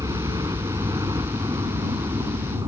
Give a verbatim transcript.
(no speech)